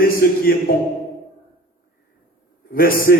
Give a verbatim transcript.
ce qui est bon. Verset